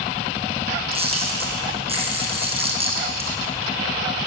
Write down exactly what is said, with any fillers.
(no speech)